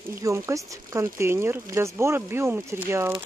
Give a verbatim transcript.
емкость, контейнер для сбора биоматериалов.